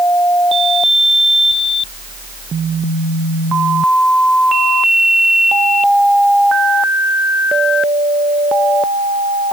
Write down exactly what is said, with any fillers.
(no speech)